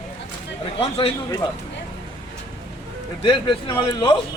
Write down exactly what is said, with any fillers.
अरे कौन सा हिंदू विभाग? देश बेचने वाले लोग